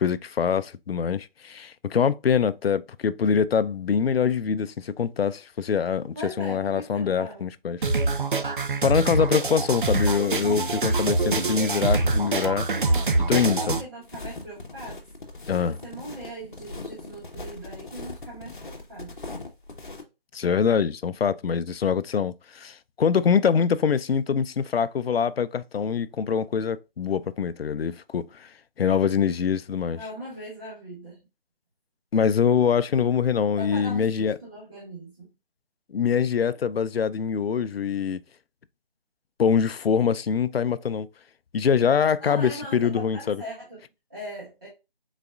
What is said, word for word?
coisa que faço e tudo mais. O que é uma pena até, porque eu poderia estar bem melhor de vida, assim, se eu contasse, se fosse, ah, tivesse uma relação aberta com meus pais. Para não causar preocupação, sabe? Eu, eu fico na cabeça tentando me virar, me virar, e tô indo, sabe? Vocês vão ficar mais preocupados? Ah. Você não vê aí disso no outro livro aí, vocês vão ficar mais preocupados. Isso é verdade, isso é um fato, mas isso não vai acontecer não. Quando eu tô com muita, muita fome assim, tô me sentindo fraco, eu vou lá, pego o cartão e compro alguma coisa boa pra comer, tá ligado? Aí eu fico, renovo as energias e tudo mais. É uma vez na vida. Mas eu acho que eu não vou morrer não, Pra e dar um minha dieta, susto no organismo. minha dieta baseada em miojo e pão de forma assim não tá me matando não. E já já Não, acaba é, esse não, você período tá, ruim, tá sabe? certo. É, é,